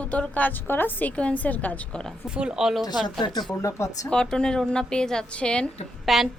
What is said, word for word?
সুতোর কাজ করা, সিকোয়েন্সের কাজ করা, ফুল অল ওভার কাজ, একটা ওড়না পাচ্ছেন, কটনের ওড়না পেয়ে যাচ্ছেন, প্যান্ট